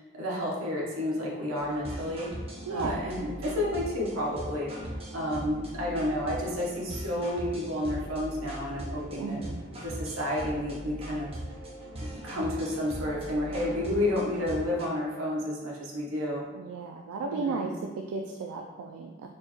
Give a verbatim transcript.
the healthier it seems like we are mentally, uh, Yeah. and physically too, probably. Um, I don't know. I just I see so many people on their phones now, and I'm hoping that the society we, we kind of come to some sort of thing where hey, maybe we don't need to live on our phones as much as we do. Yeah, that'll be nice if it gets to that point.